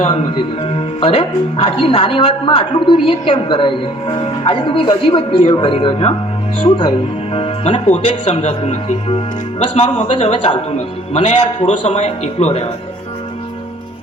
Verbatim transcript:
નથી થતું. અરે આટલી નાની વાતમાં આટલું બધું રિએક્ટ કેમ કરાય છે? આજે તું કંઈક અજીબ જ બિહેવ કરી રહ્યો છો. શું થયું? મને પોતે જ સમજાતું નથી. બસ મારું મગજ હવે ચાલતું નથી. મને યાર થોડો સમય એકલો રહેવા દે.